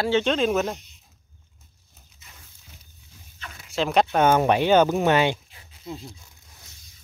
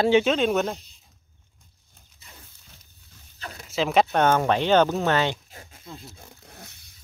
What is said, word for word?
Anh vô trước đi anh Quỳnh ơi. Xem cách ông Bảy bứng mai.